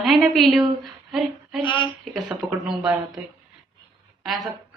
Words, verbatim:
आहे ना पिलू. अरे अरे कसा पकडून उभा राहतोय असं.